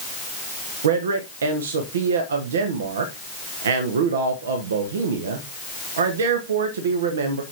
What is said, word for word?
Frederick and Sophia of Denmark and Rudolph of Bohemia are therefore to be remembered